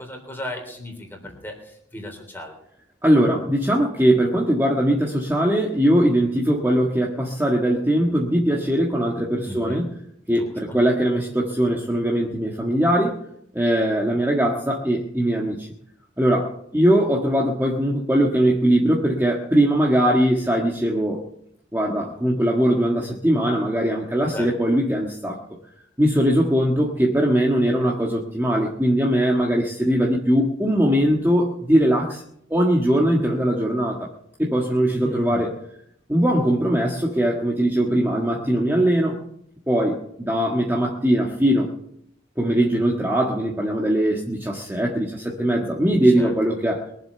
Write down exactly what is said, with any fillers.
Cosa cosa significa per te vita sociale? Allora, diciamo che per quanto riguarda vita sociale, io identifico quello che è passare del tempo di piacere con altre Mh-mh. persone, che per Giusto. quella che è la mia situazione sono ovviamente i miei familiari, ehm, la mia ragazza e i miei amici. Allora, io ho trovato poi comunque quello che è un equilibrio, perché prima magari, sai, dicevo: "Guarda, comunque lavoro durante la settimana, magari anche alla sera e poi il Certo. weekend stacco." Mi son reso conto che per me non era una cosa ottimale, quindi a me magari serviva di più un momento di relax ogni giorno all'interno della giornata. E poi sono riuscito a Mh-mh. trovare un buon compromesso che è, come ti dicevo prima, al mattino mi alleno, poi da metà mattina fino pomeriggio inoltrato, quindi parliamo delle s diciassette, diciassette e mezza, mi dedico a quello Certo. che è